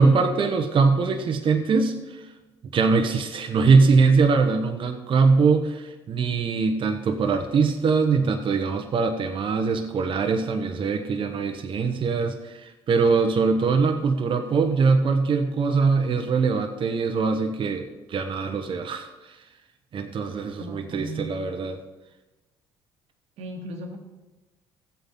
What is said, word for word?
parte de los campos existentes ya no existe, no hay exigencia, la verdad, en un gran campo, ni tanto para artistas, ni tanto, digamos, para temas escolares, también se ve que ya no hay exigencias, pero sobre todo en la cultura pop, ya cualquier cosa es relevante y eso hace que ya nada lo sea. Entonces eso es muy Ok. triste, la verdad. E incluso